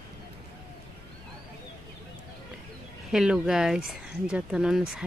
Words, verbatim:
Hello guys, jatano na